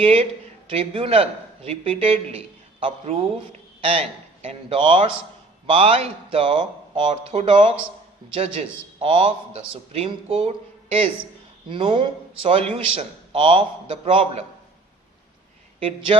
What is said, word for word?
Tribunal repeatedly approved and endorsed by the orthodox judges of the Supreme Court is no solution of the problem. It just